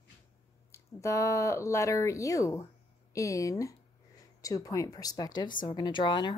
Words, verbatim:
the letter U in two-point perspective. So we're going to draw in a